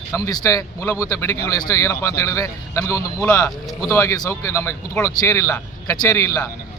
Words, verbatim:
ನಮ್ದಿಷ್ಟೇ ಮೂಲಭೂತ ಬೇಡಿಕೆಗಳು ಎಷ್ಟೇ ಏನಪ್ಪ ಅಂತ ಹೇಳಿದ್ರೆ ನಮಗೆ ಒಂದು ಮೂಲಭೂತವಾಗಿ ಸೌಕರ್ಯ, ನಮಗೆ ಕೂತ್ಕೊಳ್ಳೋಕೆ ಚೇರ್ ಇಲ್ಲ, ಕಚೇರಿ ಇಲ್ಲ,